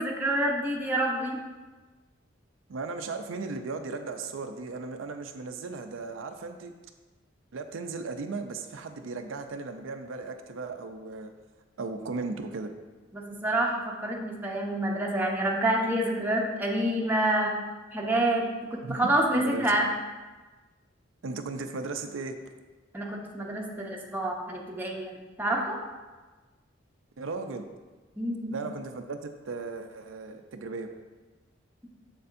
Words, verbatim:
ذكريات جديدة يا ربي. ما انا مش عارف مين اللي بيقعد يرجع الصور دي، انا انا مش منزلها، ده عارفه انت. لا بتنزل قديمه بس في حد بيرجعها تاني لما بيعمل بقى رياكت بقى او او كومنت وكده. بس الصراحة فكرتني في أيام المدرسة، يعني رجعت لي ذكريات قديمة، حاجات كنت خلاص نسيتها. انت كنت في مدرسه ايه؟ أنا كنت في مدرسة الإصلاح الابتدائية، تعرفها؟ يا راجل. لا انا كنت في مدرسه آه، آه، التجريبيه.